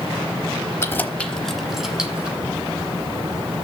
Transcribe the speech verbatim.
(no speech)